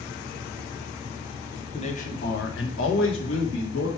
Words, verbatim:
Nation are and always will be your